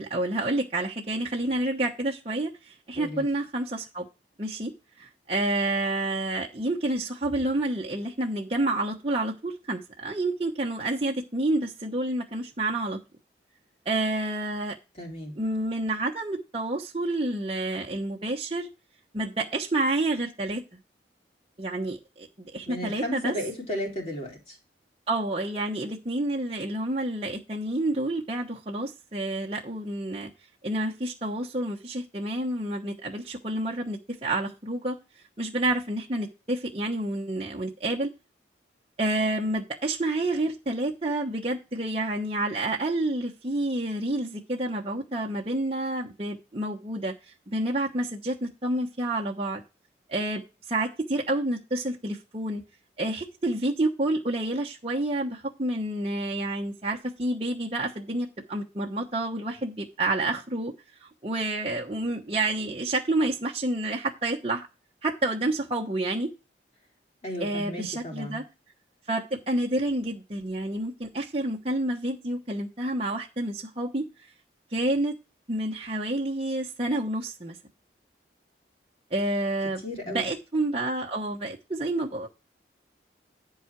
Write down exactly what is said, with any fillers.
الأول هاقول لِك على حاجة يعني خلّينا نرجع كده شوية، إحنا قولي لي. كنا خمسة صحاب ماشي، آآ يمكن الصحاب اللي هُم ال اللي إحنا بنتجمّع على طول، على طول خمسة آه يمكن كانوا أزيد اتنين بس دول ما كانوش معانا على طول. آآ تمام. من عدم التواصل المباشر ما اتبقاش معايا غير تلاتة يعني أ د إحنا من تلاتة الخمسة بس بقيتوا تلاتة دلوقتي. آه، يعني الاتنين ال اللي هُم ال التانيين دول بعدوا خلاص لقوا إن إن ما فيش تواصل وما فيش اهتمام، ما بنتقابلش كل مرّة بنتفق على خروجة، مش بنعرف إن إحنا نتفق يعني ون ونتقابل. آآ ما اتبقاش معايا غير تلاتة بجد يعني على الأقل في reels كده مبعوتة ما بيننا ب موجودة، بنبعت مسدجات نطمن فيها على بعض، آآ ساعات كتير أوي بنتصل تليفون، آآ حتّة الفيديو call قليلة شوية بحكم إن يعني أنتِ عارفة في baby بقى فالدنيا بتبقى متمرمطة والواحد بيبقى على آخره و وم يعني شكله ما يسمحش إن حتى يطلع حتى قدّام صحابه يعني. أيوه آآ فاهماكِ بالشكل طبعًا. ده، فبتبقى نادرًا جدًا، يعني ممكن آخر مكالمة فيديو كلمتها مع واحدة من صحابي كانت من حوالي سنة ونُص مثلًا. آآ كتير أوي. بقيتهم بقى آه، بقيتهم زي ما باق